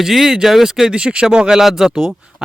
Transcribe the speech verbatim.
जी ज्यावेळेस कैदी शिक्षा भोगायला आज जातो